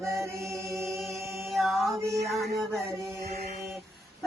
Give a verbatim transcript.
ஆவியானவரே